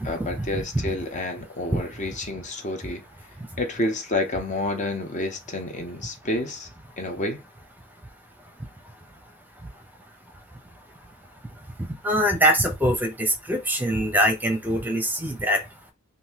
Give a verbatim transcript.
uh, but there's still an overreaching story. It feels like a modern western in space, in a way. Uh, that's a perfect description. I can totally see that.